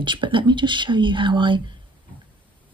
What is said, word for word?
But let me just show you how I